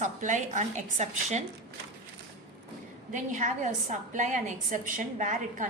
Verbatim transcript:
supply and exception. Then you have your supply and exception where it